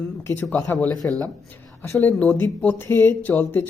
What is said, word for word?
কিছু কথা বলে ফেললাম। আসলে নদীপথে চলতে